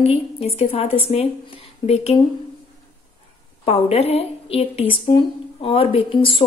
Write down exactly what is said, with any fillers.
इसके साथ इसमें बेकिंग पाउडर है एक टीस्पून और बेकिंग सोडा